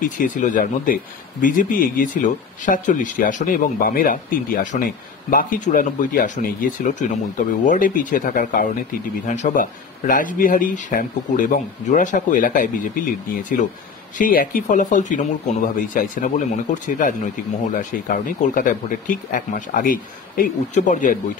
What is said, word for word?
পিছিয়ে ছিল, যার মধ্যে বিজেপি এগিয়ে ছিল সাতচল্লিশটি আসনে এবং বামেরা তিনটি আসনে। বাকি চুরানব্বইটি আসনে এগিয়ে ছিল তৃণমূল। তবে ওয়ার্ডে পিছিয়ে থাকার কারণে তিনটি বিধানসভা রাজবিহারী, শ্যামপুকুর এবং জোড়াসাঁকো এলাকায় বিজেপি লিড নিয়েছিল। সেই একই ফলাফল তৃণমূল কোনোভাবেই চাইছে না বলে মনে করছে রাজনৈতিক মহল। আর সেই কারণেই কলকাতায় ভোটের ঠিক এক মাস আগেই এই উচ্চ পর্যায়ের বৈঠক